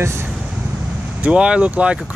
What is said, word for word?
Do I look like a